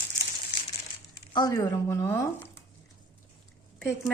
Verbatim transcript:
Alıyorum bunu. Pekmez